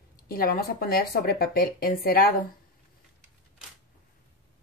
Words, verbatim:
y la vamos a poner sobre papel encerado.